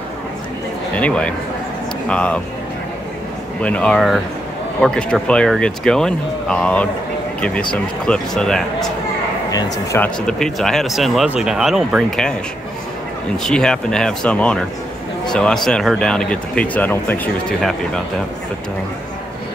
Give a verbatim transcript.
Anyway, uh, when our orchestra player gets going, I'll give you some clips of that and some shots of the pizza. I had to send Leslie down. I don't bring cash, and she happened to have some on her, so I sent her down to get the pizza. I don't think she was too happy about that, but uh,